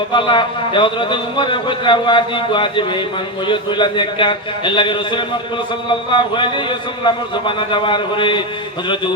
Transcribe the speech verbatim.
Kepala Yaudratun Umar yang kita wajib wajib iman mujud bulan yakkan. Yang lagi Rasulullah Sallallahu Alaihi Wasallam bersama Jawar Huri.